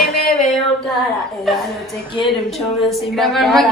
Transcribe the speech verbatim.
Me veo cara, te quiero un chove sin cara.